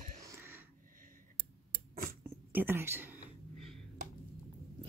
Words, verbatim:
Get that out.